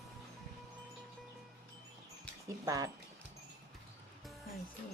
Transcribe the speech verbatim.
สิบบาท